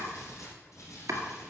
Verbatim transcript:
(no speech)